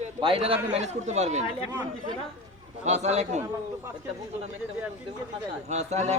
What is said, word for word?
বাইরের আপনি ম্যানেজ করতে পারবেন। হ্যাঁ চাল এক মন। হ্যাঁ চাল